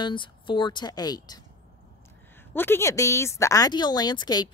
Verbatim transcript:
zones four to eight. Looking at these, the ideal landscape